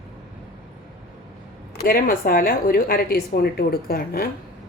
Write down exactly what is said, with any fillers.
ഗരം മസാല ഒരു അര ടീസ്പൂൺ ഇട്ട് കൊടുക്കുകയാണ്.